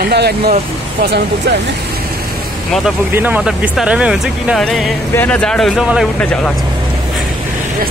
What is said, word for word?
भन्दा अगाडि म पसलमा पुग्छ होइन म त पुग्दिनँ म त बिस्तारैमै हुन्छु किनभने बिहान जाडो हुन्छ मलाई उठ्न झ्याउ लाग्छ